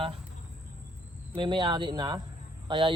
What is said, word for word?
may may-ari na. Kaya